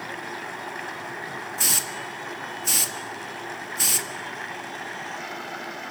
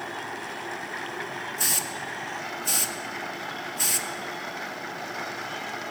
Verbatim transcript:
(no speech)